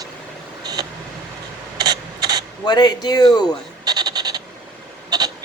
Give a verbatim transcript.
What'd it do?